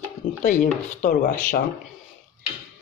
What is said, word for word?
نطيب فطور وعشاء.